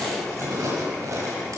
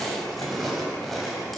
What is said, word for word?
(no speech)